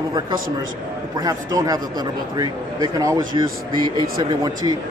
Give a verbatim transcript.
Some of our customers who perhaps don't have the Thunderbolt three, they can always use the eight seventy-one T